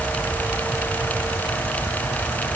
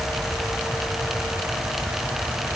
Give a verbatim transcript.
(no speech)